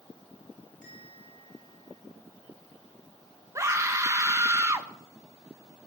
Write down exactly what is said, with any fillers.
(no speech)